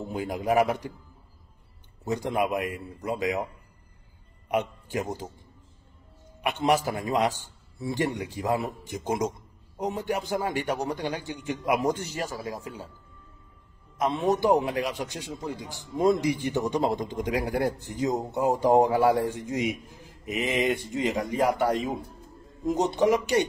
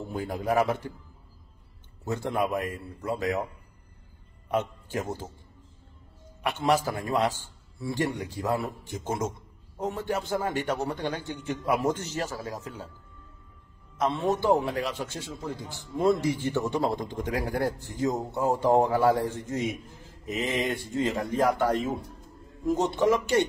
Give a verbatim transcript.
Mùi nạc lara bartim. Kuerta na ba en blombe yo. Ak kiabutuk. Ak masta na nyuas. Ngen le kibano kikondo. O mati apsana di tako mati ngaleng cik cik amoti siya sa kalega Finland. Amuto ngalega succession politics. Mundi kita ko to makoto to tebeng ngajaret. Siyo kau tahu ngalale sijui. Eh sijui ngaliata yun. Ngot kalok kay